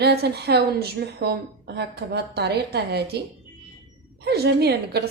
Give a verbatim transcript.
انا تنحاول نجمعهم هكا بهذه الطريقه هذه بحال جميع القرص